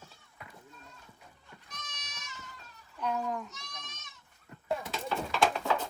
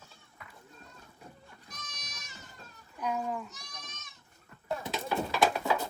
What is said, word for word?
Tamam.